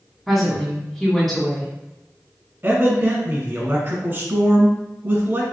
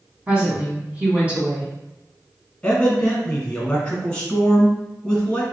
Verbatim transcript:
Presently he went away. Evidently the electrical storm, with like